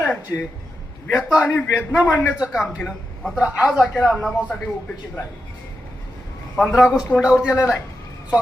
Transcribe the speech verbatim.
व्यथा आणि वेदना मांडण्याचं काम केलं, मात्र आज अखेर अण्णाभाऊसाठी उपेक्षित राहिले. पंधरा ऑगस्ट तोंडावरती आलेला आहे.